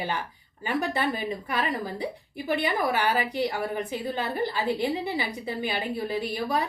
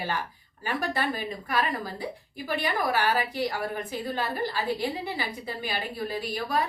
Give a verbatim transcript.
நம்பத்தான் வேண்டும். காரணம் வந்து இப்படியான ஒரு ஆராய்ச்சியை அவர்கள் செய்துள்ளார்கள். அதில் என்னென்ன நச்சுத்தன்மை அடங்கியுள்ளது, எவ்வாறு